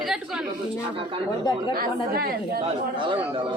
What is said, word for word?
కట్టుకోండి